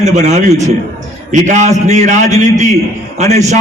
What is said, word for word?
બનાવ્યું છે વિકાસની રાજનીતિ અને